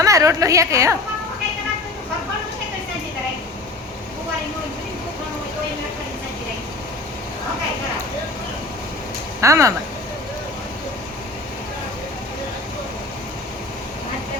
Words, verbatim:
અમારો રોટલો હે કે હ હા મામા